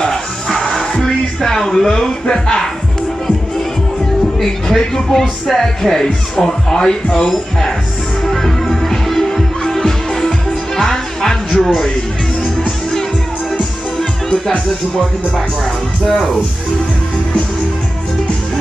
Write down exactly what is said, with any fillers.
Please download the app Incapable Staircase on iOS and Android. But that doesn't work in the background, so